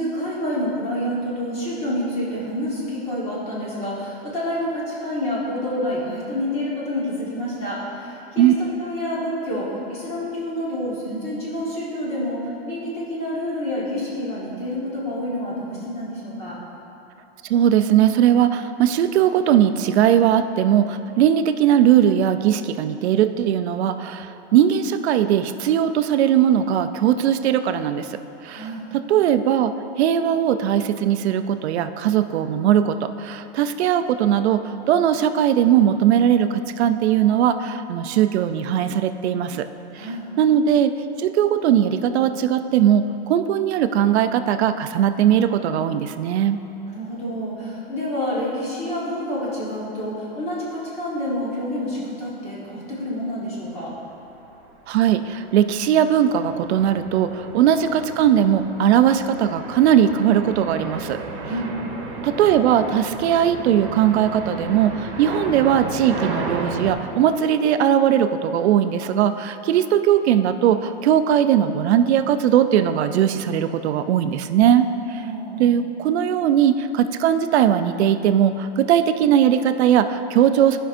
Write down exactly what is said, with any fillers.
海外のクライアントと宗教について話す機会があったんですが、お互いの価値観や行動が意外と似ていることに気づきました。キリスト教や仏教、イスラム教など全然違う宗教でも倫理的なルールや儀式が似ていることが多いのはどうしてなんでしょうか？そうですね。それは、まあ、宗教ごとに違いはあっても、倫理的なルールや儀式が似ているっていうのは、人間社会で必要とされるものが共通しているからなんです。はい。例えば、平和を大切にすることや家族を守ること、助け合うことなど、どの社会でも求められる価値観っていうのは、あの宗教に反映されています。はい。なので、宗教ごとにやり方は違っても、根本にある考え方が重なって見えることが多いんですね。なるほど。では、歴史や文化が違うと、同じ価値観でも表現の仕方って変わってくるものなんでしょうか？はい、歴史や文化が異なると同じ価値観でも表し方がかなり変わることがあります。はい。例えば助け合いという考え方でも日本では地域の行事やお祭りで現れることが多いんですが、キリスト教圏だと教会でのボランティア活動っていうのが重視されることが多いんですね。でこのように価値観自体は似ていても具体的なやり方や強調